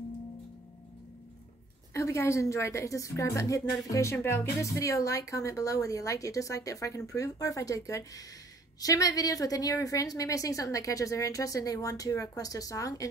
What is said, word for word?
I hope you guys enjoyed that. Hit the subscribe button, hit the notification bell, give this video a like, comment below whether you liked it, disliked it, if I can improve, or if I did good. Share my videos with any of your friends. Maybe I sing something that catches their interest and they want to request a song. And